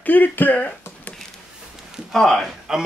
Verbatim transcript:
Kitty cat. Hi, I'm